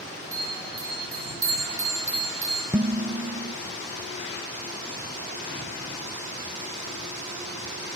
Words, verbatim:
(no speech)